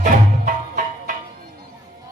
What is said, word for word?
(no speech)